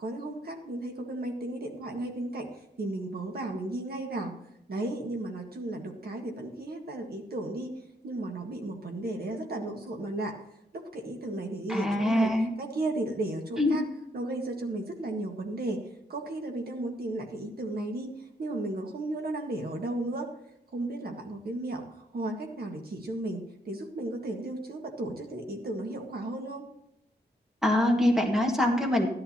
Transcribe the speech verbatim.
có những hôm khác mình thấy có cái máy tính, cái điện thoại ngay bên cạnh thì mình bấu vào, mình ghi ngay vào. Đấy, nhưng mà nói chung là được cái thì vẫn ghi hết ra được ý tưởng đi, nhưng mà nó bị một vấn đề đấy là rất là lộn xộn bạn ạ. Lúc cái ý tưởng này thì ghi ở chỗ này, À. cái kia thì lại để ở chỗ khác, nó gây ra cho mình rất là nhiều vấn đề. Có khi là mình đang muốn tìm lại cái ý tưởng này đi, nhưng mà mình còn không nhớ nó đang để ở đâu nữa. Không biết là bạn có cái mẹo hoặc là cách nào để chỉ cho mình, để giúp mình có thể lưu trữ và tổ chức những ý tưởng nó hiệu quả hơn không? Ờ, nghe bạn nói xong cái mình